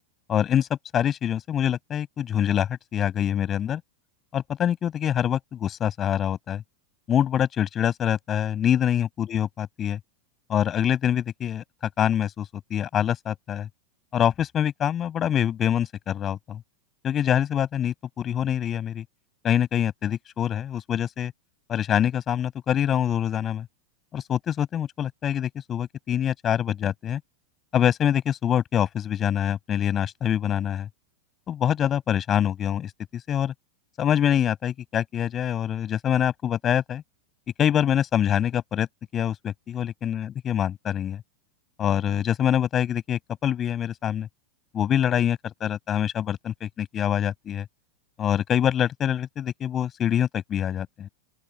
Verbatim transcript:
और इन सब सारी चीज़ों से मुझे लगता है एक झुँझलाहट सी आ गई है मेरे अंदर और पता नहीं क्यों देखिए हर वक़्त गुस्सा-सा आ रहा होता है। मूड बड़ा चिड़चिड़ा-सा रहता है, नींद नहीं पूरी हो पाती है और अगले दिन भी देखिए थकान महसूस होती है, आलस आता है और ऑफ़िस में भी काम मैं बड़ा बे बेमन से कर रहा होता हूँ। क्योंकि ज़ाहिर-सी बात है नींद तो पूरी हो नहीं रही है मेरी, कहीं न कहीं अत्यधिक शोर है, उस वजह से परेशानी का सामना तो कर ही रहा हूँ रोज़ाना मैं। और सोते-सोते मुझको लगता है कि देखिए सुबह के तीन या चार बज जाते हैं। अब ऐसे में देखिए सुबह उठ के ऑफ़िस भी जाना है, अपने लिए नाश्ता भी बनाना है। तो बहुत ज़्यादा परेशान हो गया हूँ इस स्थिति से और समझ में नहीं आता है कि क्या किया जाए और जैसा मैंने आपको बताया था कि कई बार मैंने समझाने का प्रयत्न किया उस व्यक्ति को लेकिन देखिए मानता नहीं है। और जैसे मैंने बताया कि देखिए एक कपल भी है मेरे सामने, वो भी लड़ाइयाँ करता रहता है, हमेशा बर्तन फेंकने की आवाज़ आती है और कई बार लड़ते-लड़ते देखिए वो सीढ़ियों तक भी आ जाते हैं।